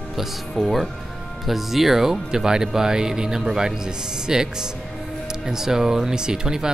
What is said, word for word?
plus four, plus zero divided by the number of items is six. And so let me see, twenty-five